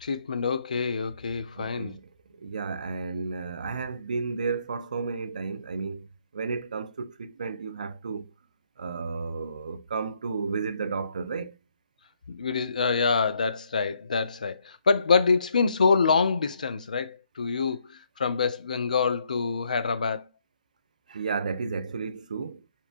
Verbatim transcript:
Treatment. Okay, okay, fine. Okay, yeah, and uh, I have been there for so many times. I mean, when it comes to treatment, you have to uh, come to visit the doctor, right? It is, uh, yeah, that's right. That's right. But but it's been so long distance, right, to you from West Bengal to Hyderabad. Yeah, that is actually true.